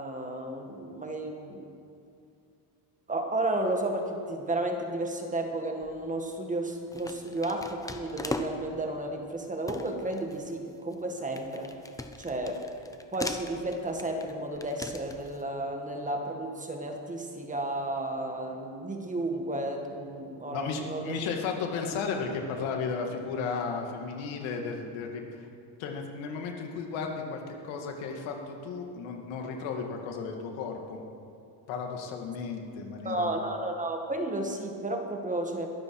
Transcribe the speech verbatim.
magari o- ora non lo so perché è veramente diverso tempo che non studio, non studio arte, quindi dovrei prendere una rinfrescata. Comunque credo di sì, comunque sempre, cioè poi si rifletta sempre il modo d'essere nel- nella produzione artistica di chiunque. mm, No, Ora mi, non mi ci hai lo- fatto pensare perché parlavi della figura femminile, del- del- cioè nel, nel momento in cui guardi qualche cosa che hai fatto tu, non, non ritrovi qualcosa del tuo corpo, paradossalmente, in No, maniera... no, no, no, quello sì, però proprio, cioè,